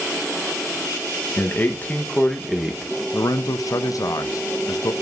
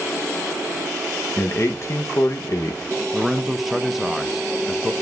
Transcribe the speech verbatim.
In eighteen forty-eight, Lorenzo shut his eyes as the